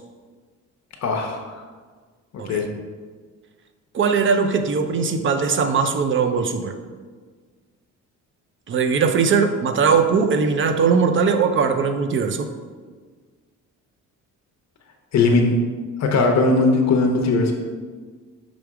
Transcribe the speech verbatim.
Ah, ok. ¿Cuál era el objetivo principal de Zamasu en Dragon Ball Super? ¿Revivir a Freezer, matar a Goku, eliminar a todos los mortales o acabar con el multiverso? Elimin acabar con el, multi- con el multiverso.